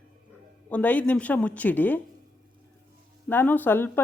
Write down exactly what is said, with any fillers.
ಒಂದು ಐದು ನಿಮಿಷ ಮುಚ್ಚಿಡಿ. ನಾನು ಸ್ವಲ್ಪ